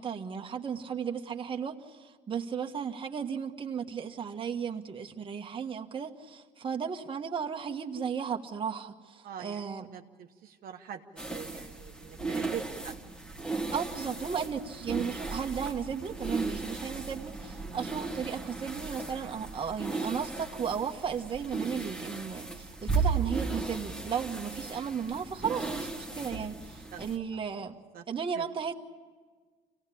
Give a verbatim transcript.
يعني لو حد من صحابي لابس حاجة حلوة، بس مثلًا الحاجة دي ممكن ما تليقش عليَّ، ما تبقاش مريحاني أو كده، فده مش معناه بقى أروح أجيب زيها بصراحة. آه، يعني آآ ما بتمشيش ورا حد يعني إنِّك تقلدي بقى. آه بالضبط، ما باقلدش، يعني باشوف هل ده هيناسبني؟ تمام ماشي، مش هيناسبني أشوف طريقة تناسبني مثلًا أ آه يعني أنسّق وأوفّق إزاي ما بين ال ال القطع إن هي تناسبني، لو ما فيش أمل منها فخلاص ما فيش مشكلة يعني. طب ال بالضبط الدنيا ما كده. انتهتش.